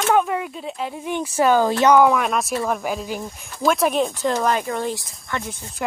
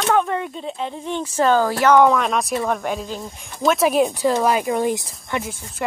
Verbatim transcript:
I'm not very good at editing, so y'all might not see a lot of editing once I get to like at least one hundred subscribers.